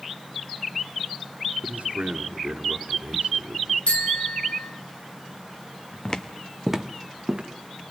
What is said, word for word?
But his friend had interrupted hastily.